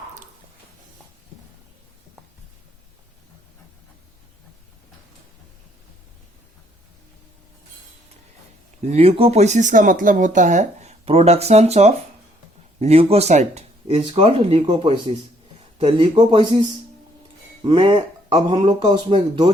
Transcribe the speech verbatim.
ल्यूकोपोइसिस का मतलब होता है production of leucocyte is called ल्यूकोपोइसिस। तो ल्यूकोपोइसिस में अब हम लोग का उसमें दो